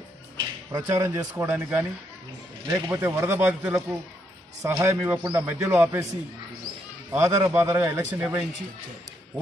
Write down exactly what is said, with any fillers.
ప్రచారం చేసుకోవడానికి కానీ లేకపోతే వరద బాధితులకు సహాయం ఇవ్వకుండా మధ్యలో ఆపేసి ఆధార బాధారగా ఎలక్షన్ నిర్వహించి